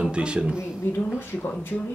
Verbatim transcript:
We, we don't know she got injury.